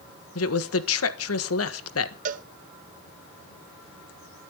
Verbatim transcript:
That it was the treacherous left that